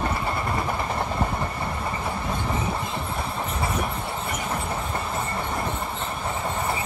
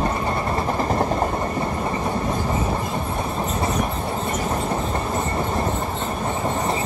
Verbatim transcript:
(no speech)